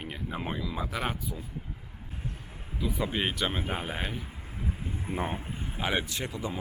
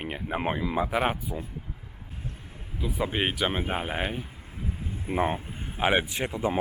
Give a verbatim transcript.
na moim materacu. Tu sobie idziemy dalej. No, ale dzisiaj to domowe.